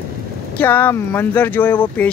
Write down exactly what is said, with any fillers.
क्या मंजर जो है वो पेश